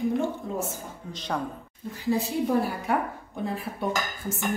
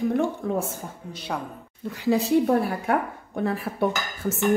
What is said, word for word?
نكملوا الوصفه ان شاء الله. دوك حنا في بول هكا قلنا نحطوا خمسمية